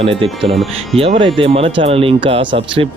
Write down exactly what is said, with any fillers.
అనేది ఎక్కుతున్నాను. ఎవరైతే మన ఛానల్ని ఇంకా సబ్స్క్రైబ్